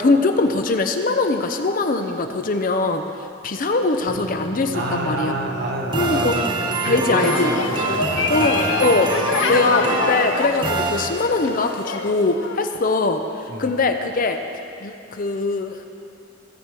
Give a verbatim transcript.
돈 조금 더 주면 십만 원인가 십오만 원인가 더 주면 비상구 좌석이 앉을 수 있단 말이야. 음, 그거 알지 알지. 어, 어, 내가 그때 그래가지고 그 십만 원인가 더 주고 했어. 근데 그게 그